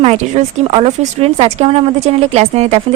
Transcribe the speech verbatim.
My tutorial scheme all of you students. আজকে আমরা আমাদের চ্যানেলে ক্লাস নাইনে